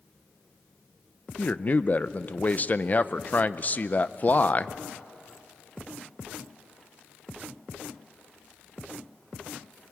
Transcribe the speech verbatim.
Peter knew better than to waste any effort trying to see that fly.